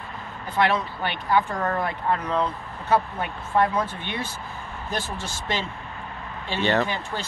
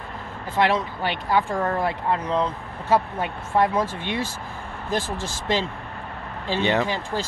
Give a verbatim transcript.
If I don't, like, after, like, I don't know, a couple, like, five months of use, this will just spin, and yep. you can't twist